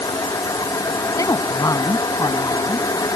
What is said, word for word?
They don't run online.